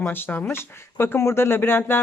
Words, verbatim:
amaçlanmış. Bakın burada labirentler